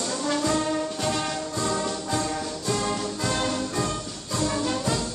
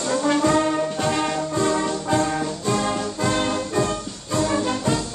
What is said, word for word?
(no speech)